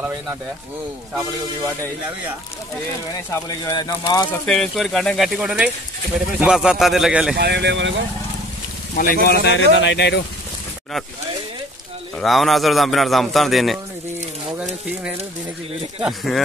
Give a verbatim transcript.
రావణాసురుడు చంపినాడు చంపుతాను దీన్ని